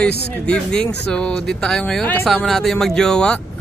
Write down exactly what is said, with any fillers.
Guys, good evening. So, dito tayo ngayon. Kasama natin yung magjowa.